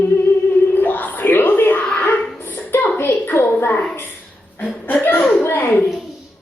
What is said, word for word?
Through the eye? Stop it, Corvax. Go away.